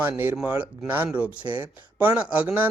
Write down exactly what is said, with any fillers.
નિર્મળ જ્ઞાનરૂપ છે, પણ અજ્ઞાન